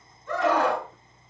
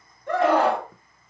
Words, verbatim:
(no speech)